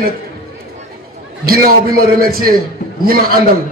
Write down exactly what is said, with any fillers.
ginnaaw bi ma remercier ñi ma àndal